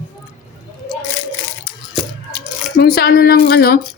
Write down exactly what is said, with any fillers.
Yung sa ano lang ano,